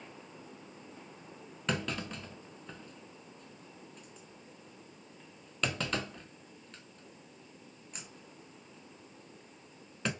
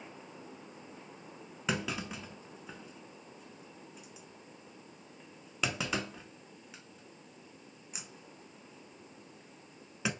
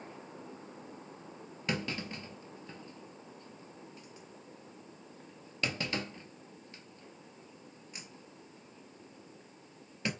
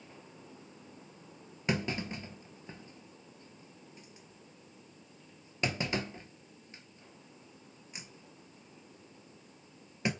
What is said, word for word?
(no speech)